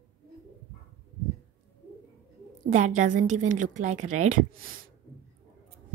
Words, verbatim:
That doesn't even look like red.